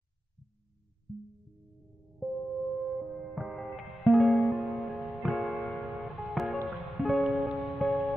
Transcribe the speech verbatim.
(no speech)